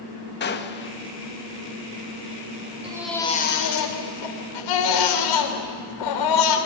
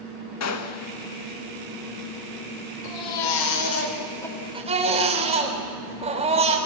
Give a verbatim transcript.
(no speech)